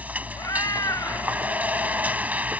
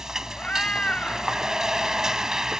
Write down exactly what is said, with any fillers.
(no speech)